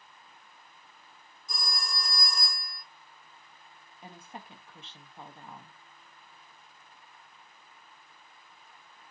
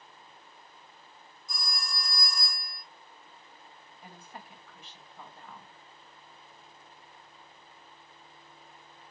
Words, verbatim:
And a second cushion fell down.